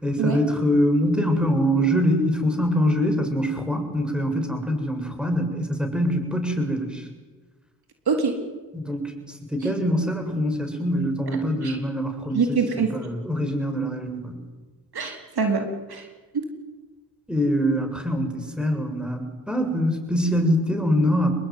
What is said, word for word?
et ça va Ouais. être, heu, monté un peu en gelée. Ils te font ça un peu en gelée, ça se mange froid, donc c'est en fait, c'est un plat de viande froide et ça s'appelle du Potchefstroom. Ok. Donc c'était quasiment ça la prononciation, mais je t'en veux pas de mal l'avoir prononcé J'étais si t'es pas, presque. heu, originaire de la région, quoi. Ça va. Et heu, après en dessert, on n'a pas de spécialité dans le Nord à